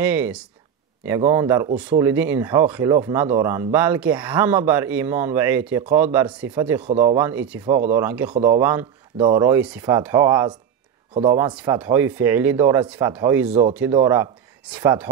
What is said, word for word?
نیست. یگان در اصول دین اینها خلاف ندارند، بلکه همه بر ایمان و اعتقاد بر صفت خداوند اتفاق دارند که خداوند دارای صفت ها است. خداوند صفت های فعلی دارد، صفت های ذاتی دارد، صفت